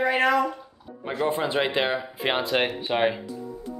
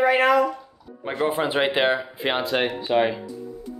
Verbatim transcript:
right now? My girlfriend's right there. Fiance, sorry.